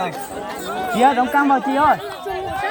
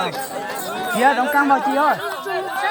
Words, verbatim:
Chị ơi, đóng cam vào chị ơi.